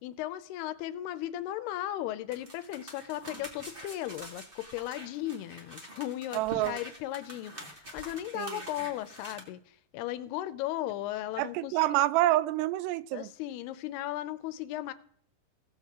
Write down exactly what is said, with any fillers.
Então, assim, ela teve uma vida normal ali dali pra frente, só que ela perdeu todo o pelo, ela ficou peladinha, com o Yorkshire uhum. peladinho. Mas eu nem dava Sim. bola, sabe? Ela engordou, ela É não porque conseguia... tu amava ela do mesmo jeito. Assim, no final ela não conseguia amar.